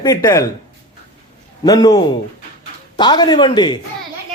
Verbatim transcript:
పీటల్ నన్ను తాగనివ్వండి.